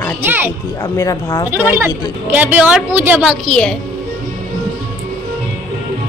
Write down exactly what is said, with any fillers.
आ चुकी थी। अब मेरा भाव क्या, ये देखो। अभी और पूजा बाकी है।